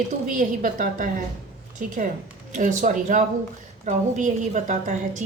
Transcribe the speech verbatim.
केतु भी यही बताता है, ठीक है, सॉरी राहु राहु भी यही बताता है।